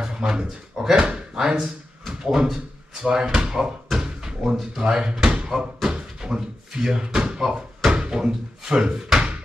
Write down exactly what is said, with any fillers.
Einfach mal mit. Okay? Eins und zwei, hopp. Und drei, hopp. Und vier, hopp. Und fünf.